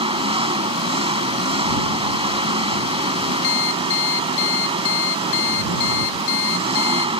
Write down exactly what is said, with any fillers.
(no speech)